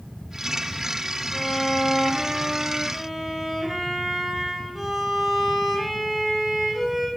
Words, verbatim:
(no speech)